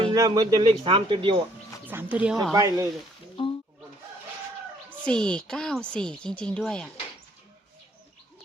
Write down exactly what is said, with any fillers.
เนี่ยเหมือนจะเลขสามตัวเดียวสามตัวเดียวเหรอใบเลยสี่เก้าสี่จริงๆด้วยอ่ะ